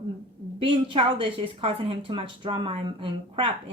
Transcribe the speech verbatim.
being childish is causing him too much drama and, and crap